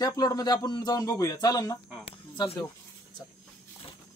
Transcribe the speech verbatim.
त्या प्लॉट मध्ये आपण जाऊन बघूया, चालेल ना? चालतंय.